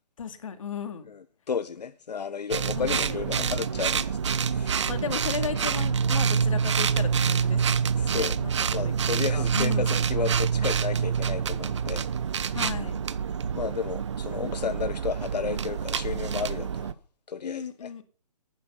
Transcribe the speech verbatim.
確かに、うん、うん、当時ね、あのいろ他にもいろいろあるっちゃあるんですけど、まあでもそれが一番、まあどちらかといったら大変です。そう、まあとりあえず生活の基盤と近くなきゃいけないと思って、はい、まあでもその奥さんになる人は働いてるから収入もあるよと、とりあえずね、うんうん、